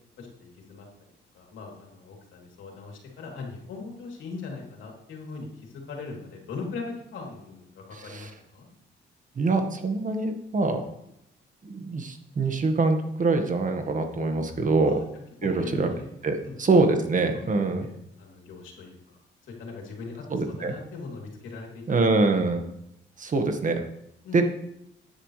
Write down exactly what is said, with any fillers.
ま、ちょっと行き詰まったりとか、まあ、あの、奥さんに相談をしてから、あ、日本語教師いいんじゃないかなっていう風に気づかれるまで、どのくらいの期間がかかりましたか？いや、そんなに、まあ、いしにしゅうかんくらいじゃないのかなと思いますけあ、じゃ、ど、結構色々調べて。そうですね、うん。ね、あの、業種というか、そういったなんか自分に合っそうですね。てそうだなっていうものを見つけられていっうたんですね。ーん、そうですね。うん。で